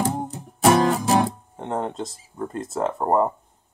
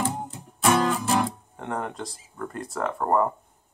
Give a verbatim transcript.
And then it just repeats that for a while.